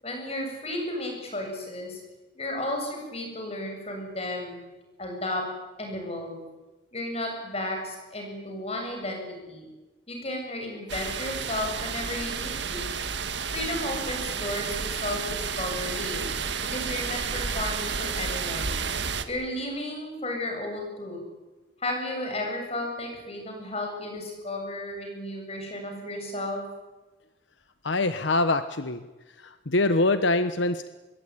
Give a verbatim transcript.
When you're free to make choices, you're also free to learn from them, adapt, and evolve. You're not boxed into one identity. You can reinvent yourself whenever you need to. Freedom opens doors to self-discovery because you're not performing for anyone. You're living for your own truth. Have you ever felt like freedom helped you discover a new version of yourself? I have actually. There were times when st-